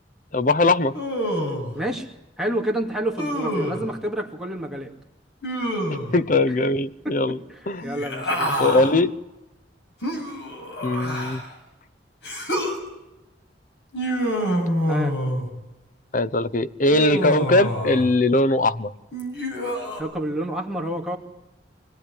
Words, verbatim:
البحر الاحمر. ماشي، حلو كده، انت حلو في الجغرافيا، لازم اختبرك في كل المجالات. انت جميل، يلا. يلا يا باشا بينا. سؤالي. مم، ها. عايز اقول لك ايه ايه الكوكب اللي لونه احمر؟ كوكب اللي لونه احمر هو كوكب